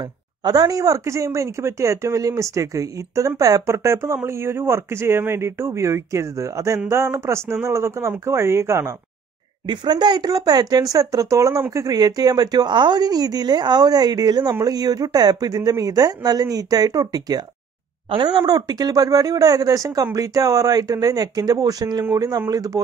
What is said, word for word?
അതാണ് ഈ വർക്ക് ചെയ്യുമ്പോൾ എനിക്ക് പറ്റിയ ഏറ്റവും വലിയ മിസ്റ്റേക്ക്. ഇത്തരം പേപ്പർ ടേപ്പ് നമ്മൾ ഈ ഒരു വർക്ക് ചെയ്യാൻ വേണ്ടിയിട്ട് ഉപയോഗിക്കരുത്. അതെന്താണ് പ്രശ്നം എന്നുള്ളതൊക്കെ നമുക്ക് വഴിയെ കാണാം. ഡിഫറെൻ്റ് ആയിട്ടുള്ള പാറ്റേൺസ് എത്രത്തോളം നമുക്ക് ക്രിയേറ്റ് ചെയ്യാൻ പറ്റുമോ ആ ഒരു രീതിയിൽ, ആ ഒരു ഐഡിയയിൽ നമ്മൾ ഈ ഒരു ടാപ്പ് ഇതിൻ്റെ മീതെ നല്ല നീറ്റായിട്ട് ഒട്ടിക്കുക. അങ്ങനെ നമ്മുടെ ഒട്ടിക്കൽ പരിപാടി ഇവിടെ ഏകദേശം കംപ്ലീറ്റ് ആവാറായിട്ടുണ്ട്. നെക്കിൻ്റെ പോർഷനിലും കൂടി നമ്മൾ ഇതുപോലെ